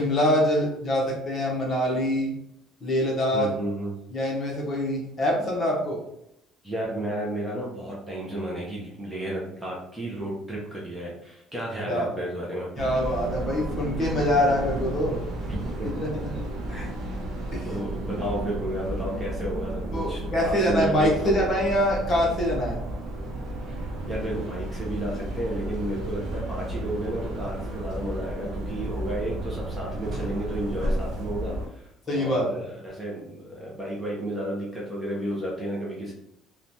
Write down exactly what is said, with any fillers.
शिमला जा सकते हैं, मनाली, लेह लद्दाख, या इनमें से कोई ऐप पसंद है आपको? यार मैं मेरा ना बहुत टाइम से मन है कि लेह लद्दाख की रोड ट्रिप करी जाए। क्या ख्याल है क्या आपका इस बारे में? क्या बात है भाई, सुन के मजा आ रहा है मेरे को तो। तो बताओ फिर प्रोग्राम बताओ कैसे होगा सब तो कुछ कैसे आपसे जाना है, मिलके। बाइक से जाना है या कार से जाना है? यार देखो बाइक से भी जा सकते हैं, लेकिन मेरे को लगता है पाँच ही लोग हैं ना तो कार से ज़्यादा मज़ा आएगा, क्योंकि होगा एक तो सब साथ में चलेंगे तो एंजॉय साथ में होगा। सही और बात है। वैसे बाइक वाइक में ज़्यादा दिक्कत वगैरह भी हो जाती है ना कभी किसी